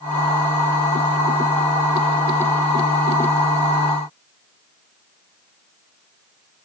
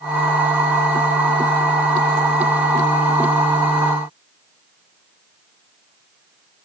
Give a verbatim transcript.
(no speech)